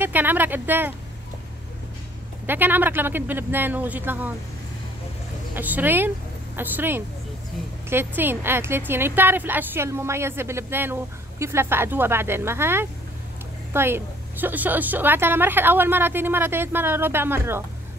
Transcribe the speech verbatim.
كان عمرك قد ايه؟ ده كان عمرك لما كنت بلبنان وجيت لهون؟ عشرين؟ عشرين؟ ثلاثين؟ اه ثلاثين، يعني بتعرف الاشياء المميزة بلبنان وكيف لفقدوها بعدين، ما هيك؟ طيب شو شو شو بعد انا مرحل اول مرة، ثاني مرة، ثالث مرة، رابع مرة،